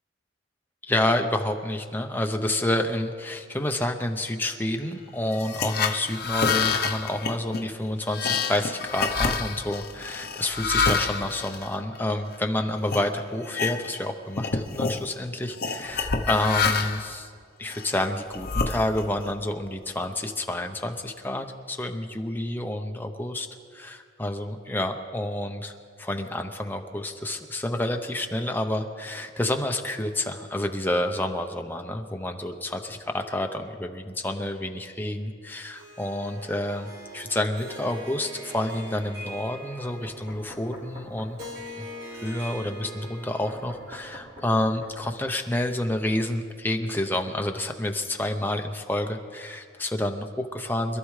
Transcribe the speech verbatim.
Ja, überhaupt nicht, ne? Also, das, äh, in ich würde mal sagen, in Südschweden und auch noch Südnorwegen kann man auch mal so um die fünfundzwanzig, dreißig Grad haben und so. Das fühlt sich dann schon nach Sommer an. Ähm, wenn man aber weiter hochfährt, was wir auch gemacht hätten dann schlussendlich, ähm, ich würde sagen, die guten Tage waren dann so um die zwanzig, zweiundzwanzig Grad, so im Juli und August. Also, ja, und vor allen Dingen Anfang August. Das ist dann relativ schnell, aber der Sommer ist kürzer. Also dieser Sommer-Sommer, ne, wo man so zwanzig Grad hat und überwiegend Sonne, wenig Regen. Und, äh, ich würde sagen, Mitte August, vor allen Dingen dann im Norden, so Richtung Lofoten und höher oder 'n bisschen drunter auch noch, ähm, kommt da schnell so 'ne Resen Regensaison. Also, das hatten wir jetzt zweimal in Folge, dass wir dann hochgefahren sind